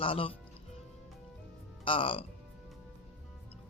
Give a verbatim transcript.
a lot of uh,